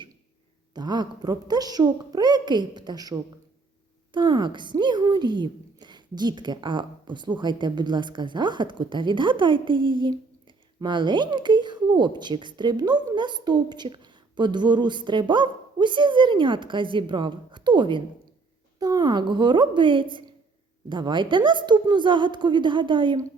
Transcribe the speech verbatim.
Так, про пташок. Про який пташок? Так, снігурів. Дітки, а послухайте, будь ласка, загадку та відгадайте її. Маленький хлопчик стрибнув на стовпчик, по двору стрибав, усі зернятка зібрав. Хто він? Так, горобець. Давайте наступну загадку відгадаємо.